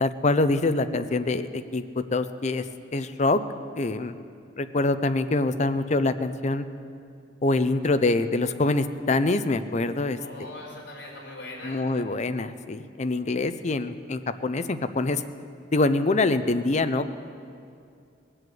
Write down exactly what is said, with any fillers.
Tal cual lo dices, la canción de de Kick Buttowski es es rock, em, recuerdo también que me gustaba mucho la canción o el intro de de Los Jóvenes Titanes, me acuerdo, este Oh, esa también está muy buena. muy buena, sí, en inglés y en en japonés, en japonés, digo, a ninguna le entendía, ¿no?